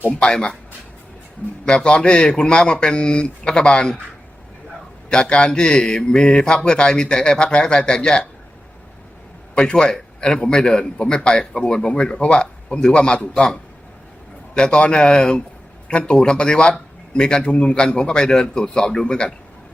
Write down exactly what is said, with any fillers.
ผมไปมาแบบตอนที่คุณมาร์คมาเป็นรัฐบาลจากการที่มีพรรคเพื่อไทยมีแต่ไอ้พรรคไทยไทยแตกแยกไปช่วยอันนั้นผมไม่เดินผมไม่ไปกระบวนผมไม่เพราะว่าผมถือว่ามาถูกต้องแต่ตอนท่านตู่ทำปฏิวัติมีการชุมนุมกันผมก็ไปเดินตรวจสอบดูเหมือนกัน